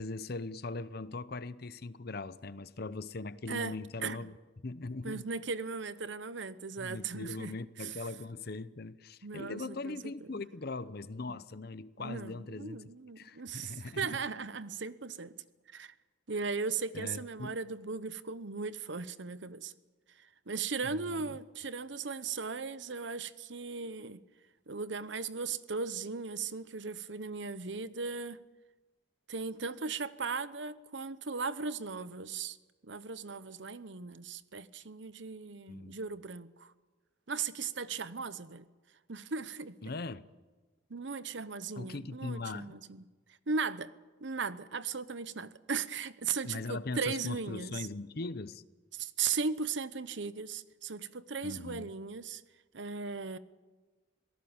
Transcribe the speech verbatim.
Às vezes ele só levantou a quarenta e cinco graus, né? Mas para você naquele É, momento era noventa. mas naquele momento era noventa, exato. Naquele momento, naquela consciência, né? Ele Nossa, levantou com ali vinte e certeza. oito graus, mas nossa, não, ele quase deu um Não. trezentos e sessenta. cem por cento. E aí eu sei que essa É, memória do bug ficou muito forte na minha cabeça. Mas é, tirando, tirando os lençóis, eu acho que o lugar mais gostosinho assim que eu já fui na minha vida tem tanto a Chapada quanto Lavras Novas. Lavras Novas, lá em Minas, pertinho de, de Ouro Branco. Nossa, que cidade charmosa, velho. é, Muito o charmosinha, que que tem muito lá? charmosinha. Nada, nada, absolutamente nada. São Mas tipo ela tem essas três construções ruínas. antigas? Cem por cento antigas. São tipo três Uhum. ruelinhas. é,